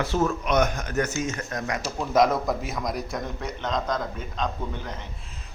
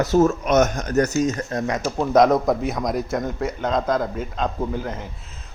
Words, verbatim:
मशहूर जैसी महत्वपूर्ण दालों पर भी हमारे चैनल पे लगातार अपडेट आपको मिल रहे हैं।